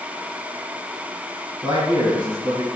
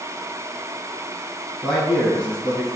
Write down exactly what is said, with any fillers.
Right here, this is what it